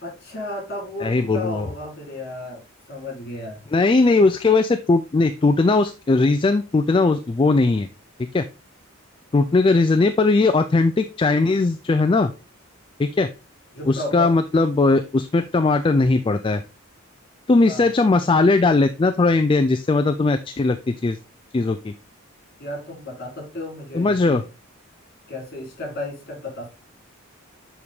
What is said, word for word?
अच्छा, तब वो मैं ही टूटा बोलूंगा। होगा फिर यार। समझ गया। नहीं नहीं, उसके वजह से टूट नहीं, टूटना उस रीजन, टूटना उस वो नहीं है, ठीक है। टूटने का रीजन नहीं, पर ये ऑथेंटिक चाइनीज जो है ना, ठीक है, झूठा उसका होगा। मतलब अ, उसमें टमाटर नहीं पड़ता है। तुम इससे हाँ। अच्छा मसाले डाल लेते ना थोड़ा इंडियन, जिससे मतलब तुम्हें अच्छी लगती चीज, चीजों की। यार तुम बता सकते हो मुझे समझ रहे हो? कैसे, स्टेप बाय स्टेप बता।